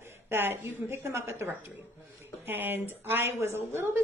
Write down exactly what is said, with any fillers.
that you can pick them up at the rectory. And I was a little bit